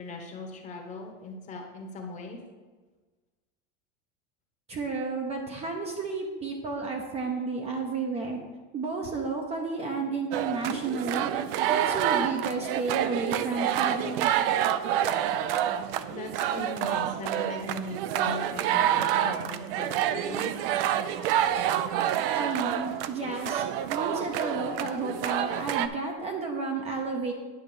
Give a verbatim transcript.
international travel in, so- in some ways. True, but honestly, people are friendly everywhere, both locally and internationally. That's my biggest takeaway from traveling. That's true. Some of Um, yes, once at a local hotel, I got on the wrong elevator